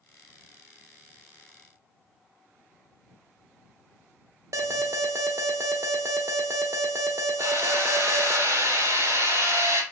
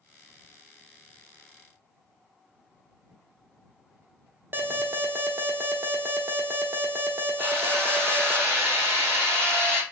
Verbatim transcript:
(no speech)